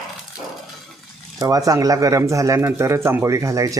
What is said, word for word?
तवा चांगला गरम झाल्यानंतरच आंबोळी घालायची